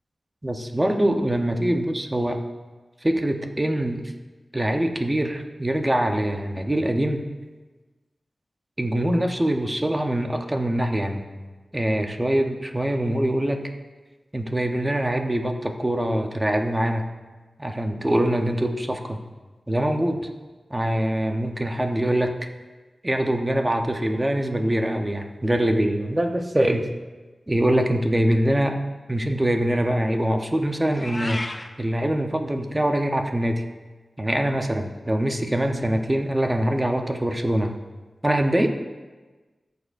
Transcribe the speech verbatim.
بس برضو لما تيجي تبص، هو فكرة إن اللعيب الكبير يرجع لناديه القديم، الجمهور نفسه بيبص لها من أكتر من ناحية يعني. آه شوية شوية جمهور يقول لك انتوا جايبين لنا لعيب بيبطل كورة تلعبوه معانا عشان تقولوا لنا إن انتوا صفقة، وده موجود. آه ممكن حد يقول لك ياخدوا بجانب عاطفي، وده نسبة كبيرة أوي يعني، ده اللي بي ده ده السائد. يقول لك انتوا جايبين لنا، مش انتوا جايبين لنا بقى، يبقى مبسوط مثلا إن اللعيب المفضل بتاعه راجع يلعب في النادي. يعني أنا مثلا لو ميسي كمان سنتين قال لك أنا هرجع أبطل في برشلونة، أنا هتضايق.